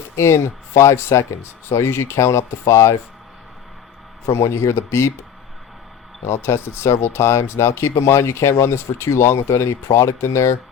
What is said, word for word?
within five seconds. So I usually count up to five from when you hear the beep. And I'll test it several times. Now keep in mind you can't run this for too long without any product in there.